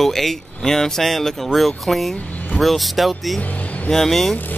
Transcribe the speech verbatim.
eight, you know what I'm saying? Looking real clean, real stealthy, you know what I mean?